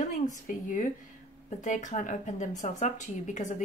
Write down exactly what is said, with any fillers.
feelings for you, but they can't open themselves up to you because of the